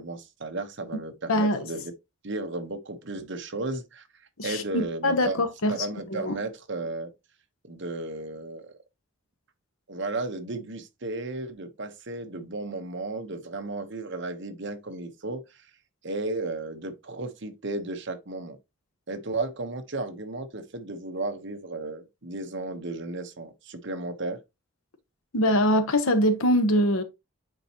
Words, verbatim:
Mon salaire, ça va me Bah, permettre de c vivre beaucoup plus de choses je et suis de pas bah, d'accord ça va me personnellement. permettre, heu, de voilà, de déguster, de passer de bons moments, de vraiment vivre la vie bien comme il faut et heu, de profiter de chaque moment. Et toi, comment tu argumentes le fait de vouloir vivre, heu, dix ans de jeunesse en supplémentaire? Bah, après ça dépend de